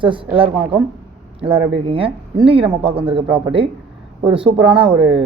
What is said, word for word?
Sisters எல்லாருக்கும் வணக்கம். எல்லோரும் எப்படி இருக்கீங்க? இன்றைக்கி நம்ம பார்க்க வந்திருக்க ப்ராப்பர்ட்டி ஒரு சூப்பரான ஒரு